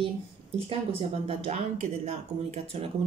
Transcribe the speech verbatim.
Il tempo si avvantaggia anche della comunicazione.